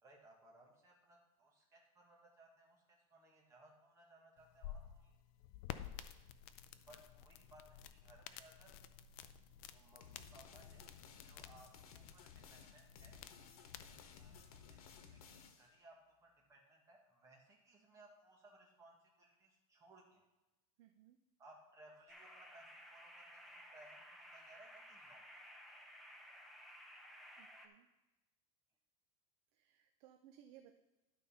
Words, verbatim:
Right. आप आराम से अपना स्केच बनाना चाहते हैं वो स्केच बनाइए, जहाँ घूमना जाना चाहते हैं वहाँ घूमिए। बट वही बात है कि घर में अगर मम्मी पापा ने जो आपके ऊपर डिपेंडेंट है, स्टडी आपके ऊपर डिपेंडेंट है, वैसे केस में आप वो सब रिस्पॉन्सिबिलिटीज छोड़ के आप ट्रैवलिंग में पैसे फॉलो करने के लिए ट्रैवल को निकल जा रहे हैं। तो आप मुझे ये बता